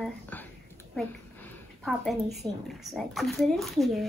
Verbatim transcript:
like pop anything. So I can put it here.